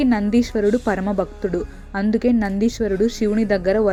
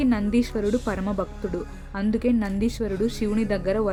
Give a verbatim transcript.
నందీశ్వరుడు పరమ భక్తుడు. అందుకే నందీశ్వరుడు శివుని దగ్గర